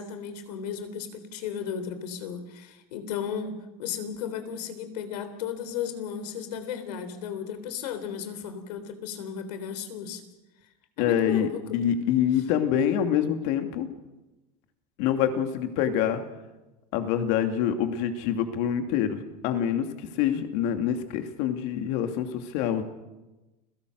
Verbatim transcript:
exatamente com a mesma perspectiva da outra pessoa. Então, você nunca vai conseguir pegar todas as nuances da verdade da outra pessoa, da mesma forma que a outra pessoa não vai pegar as suas. É, é e, e, e também, ao mesmo tempo, não vai conseguir pegar a verdade objetiva por um inteiro, a menos que seja né, nessa questão de relação social.